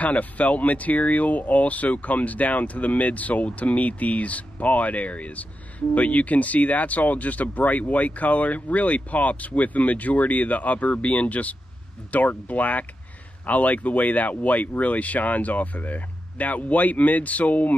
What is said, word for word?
kind of felt material also comes down to the midsole to meet these pod areas. But you can see that's all just a bright white color. It really pops with the majority of the upper being just dark black. I like the way that white really shines off of there. That white midsole